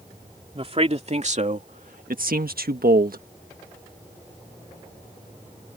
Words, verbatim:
I'm afraid to think so. It seems too bold.